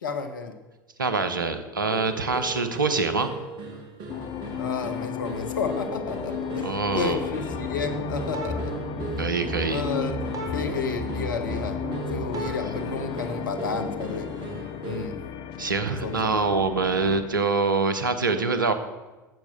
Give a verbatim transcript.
下半身。下半身，呃，它是拖鞋吗？啊，没错没错，对，哦，是鞋。可以可以，呃，可以可以，厉害厉害，最后一两分钟才能把答案猜对。嗯，行，不错不错。那我们就下次有机会再